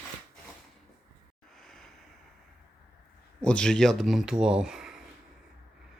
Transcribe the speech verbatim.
Отже, я демонтував